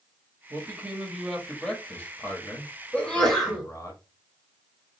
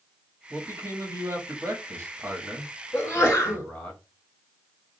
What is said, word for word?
What became of you after breakfast, partner? asked Rod.